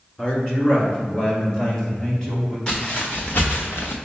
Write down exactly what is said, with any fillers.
I heard you right, from blabbing things that ain't your business.